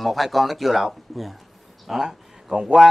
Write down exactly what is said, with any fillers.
một hai con nó chưa lột. Yeah. Đó. Còn qua